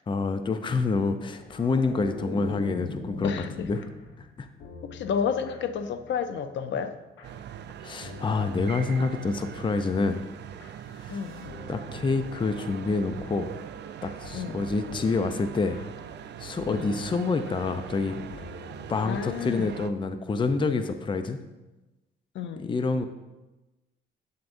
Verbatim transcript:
아, 조금 너무 부모님까지 동원하기에는 조금 그런 것 같은데. 혹시 너가 생각했던 서프라이즈는 어떤 거야? 아, 내가 생각했던 서프라이즈는 응, 딱 케이크 준비해놓고 딱 수- 응. 뭐지 집에 왔을 때 수, 어디 숨어 있다가 갑자기 빵 터트리는 아, 좀 나는 고전적인 서프라이즈? 응. 이런